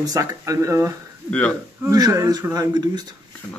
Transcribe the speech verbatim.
Sack, Alter. Ja. Michael ist schon heimgedüst. Genau.